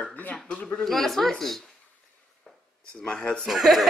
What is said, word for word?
These yeah. are, those are bigger than you want to switch? This is my head so big.